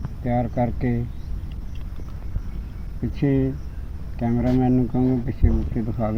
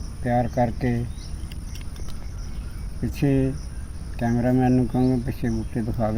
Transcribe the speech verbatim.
ਤਿਆਰ ਕਰਕੇ ਪਿੱਛੇ ਕੈਮਰਾਮੈਨ ਨੂੰ ਕਹਾਂਗੇ ਪਿੱਛੇ ਬੂਟੇ ਦਿਖਾਵੇ।